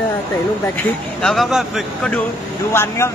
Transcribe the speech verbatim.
เตะลูกแบ็คคิกแล้วก็ฝึกก็ดูดูวันครับ